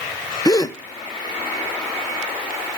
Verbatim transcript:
(no speech)